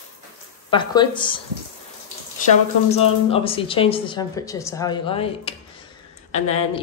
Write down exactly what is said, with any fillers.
backwards. Shower comes on, obviously change the temperature to how you like, and then